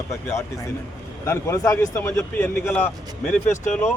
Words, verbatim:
ప్రక్రియ ఆర్టీసీని దాన్ని కొనసాగిస్తామని చెప్పి ఎన్నికల మేనిఫెస్టోలో